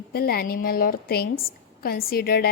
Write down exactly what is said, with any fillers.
animal or things considered